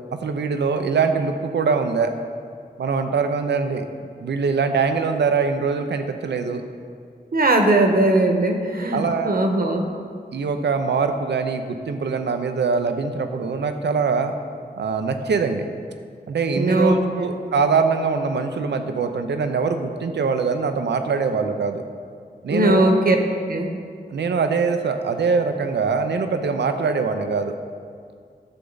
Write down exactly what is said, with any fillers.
అసలు వీడిలో ఇలాంటి లుక్ కూడా ఉందా? మనం అంటారు కదండీ, వీళ్ళు ఇలాంటి యాంగిల్ ఉందారా ఇన్ని రోజులు కనిపించలేదు. అదే అదేలెండి. అలా ఓహో! ఈ ఒక మార్పు గాని, గుర్తింపులు గాని నా మీద లభించినప్పుడు నాకు చాలా ఆహ్, నచ్చేదండి. అంటే ఇన్ని రోజులు ఓకే. సాధారణంగా ఉన్న మనుషులు మధ్యపోతుంటే నన్నెవరు గుర్తించేవాళ్ళు కాదు. నాతో మాట్లాడేవాళ్ళు కాదు. నేను ఓకే. ఓకే. నేను అదే స అదే రకంగా నేను పెద్దగా మాట్లాడేవాడిని గాదు.